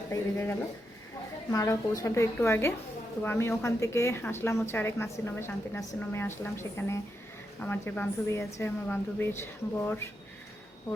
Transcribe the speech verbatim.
একটাই বেজে গেল, মারাও পৌঁছালো একটু আগে। তো আমি ওখান থেকে আসলাম হচ্ছে আরেক নার্সিংহোমে, শান্তি নার্সিংহোমে আসলাম। সেখানে আমার যে বান্ধবী আছে, আমার বান্ধবীর বর